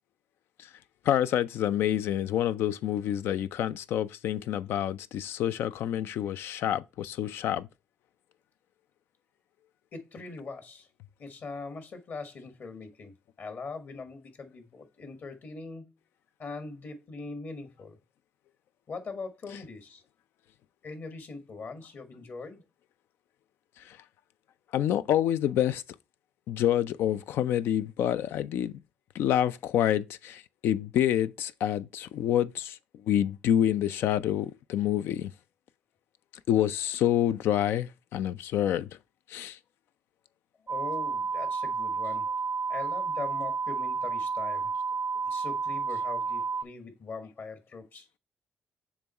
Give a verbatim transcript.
Parasite is amazing. It's one of those movies that you can't stop thinking about. The social commentary was sharp, was so sharp. It really was. It's a masterclass in filmmaking. I love when a movie can be both entertaining and deeply meaningful. What about comedies? Any recent ones you've enjoyed? I'm not always the best judge of comedy, but I did laugh quite a bit at what we do in the shadow, the movie. It was so dry and absurd. Oh, that's a good one. I love the mockumentary style. It's so clever how they play with vampire tropes.